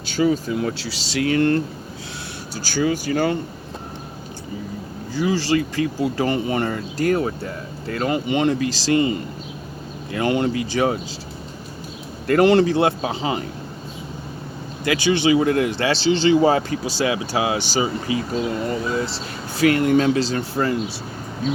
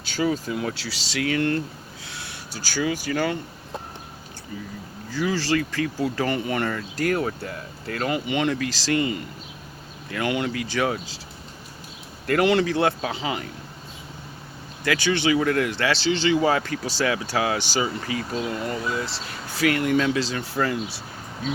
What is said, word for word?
truth and what you see in the truth, you know, usually people don't want to deal with that. They don't want to be seen. They don't want to be judged. They don't want to be left behind. That's usually what it is. That's usually why people sabotage certain people and all of this. Family members and friends.